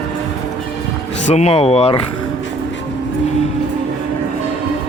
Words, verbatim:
Самовар.